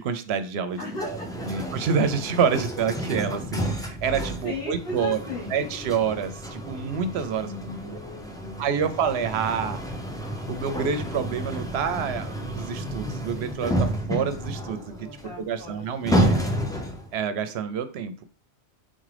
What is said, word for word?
Quantidade de aula de quantidade de horas de tela que ela, assim. Era tipo oito Simples horas, assim. sete horas, tipo, muitas horas. Aí eu falei: "Ah, o meu grande problema não tá nos estudos, o meu grande problema tá fora dos estudos", porque, tipo, eu tô gastando realmente, eh, gastando meu tempo.